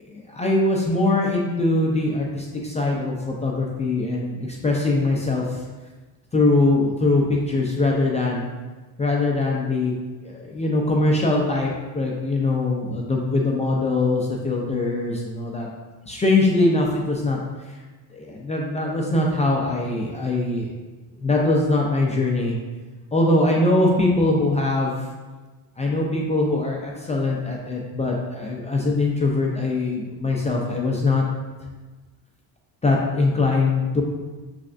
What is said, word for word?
I was more into the artistic side of photography and expressing myself through through pictures rather than rather than the uh, you know commercial type, like you know the with the models, the filters, and all that. Strangely enough, it was not that that was not how I I that was not my journey. Although I know of people who have I know people who are excellent at it, but I, as an introvert, I myself I was not that inclined to